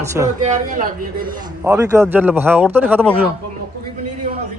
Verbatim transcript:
ਅੱਛਾ ਤਿਆਰੀਆਂ ਲੱਗ ਗਈਆਂ ਤੇਰੀਆਂ ਆ ਵੀ ਜਲ ਹੈ ਹੋਰ ਤਾਂ ਨਹੀਂ ਖਤਮ ਹੋ ਗਈ